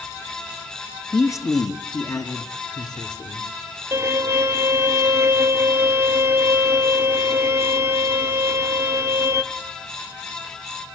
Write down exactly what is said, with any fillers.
Beastly, he added viciously.